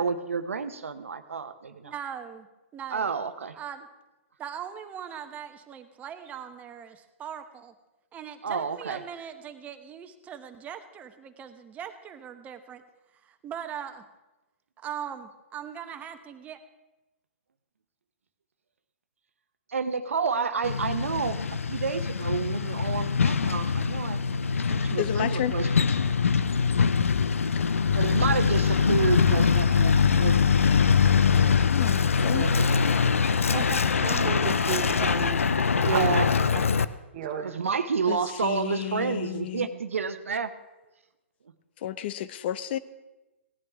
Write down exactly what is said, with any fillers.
with your grandson, though, I thought, maybe not. No, no. Oh, okay. Uh, the only one I've actually played on there is Sparkle. And it took oh, okay. me a minute to get used to the gestures because the gestures are different. But uh, um, I'm going to have to get... And Nicole, I, I, I know a few days ago when we were all on the phone, I know I... Is it my turn? But it might have disappeared. Because Mikey lost all of his friends and he had to get us back. Four two six four six.